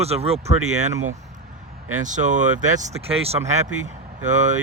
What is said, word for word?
was a real pretty animal, and so if that's the case, I'm happy. Uh,